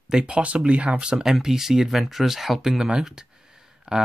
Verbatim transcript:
they possibly have some N P C adventurers helping them out.